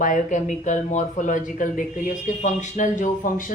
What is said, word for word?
biochemical, morphological देख कर, ये उसके फंक्शनल जो फंक्शन